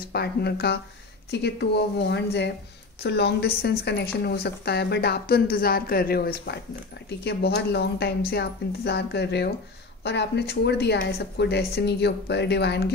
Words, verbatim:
partner का, ठीक है, टू ऑफ वॉन्ड्स है, सो लॉन्ग डिस्टेंस कनेक्शन हो सकता है, बट आप तो इंतज़ार कर रहे हो इस पार्टनर का, ठीक है, बहुत लॉन्ग टाइम से आप इंतज़ार कर रहे हो और आपने छोड़ दिया है सबको डेस्टिनी के ऊपर, डिवाइन